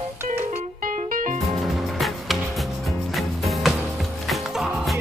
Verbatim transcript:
(no speech)